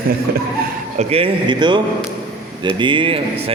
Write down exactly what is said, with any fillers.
Oke, gitu. Jadi saya